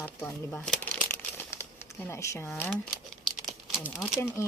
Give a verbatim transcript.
aton, di ba? Kana siya. And open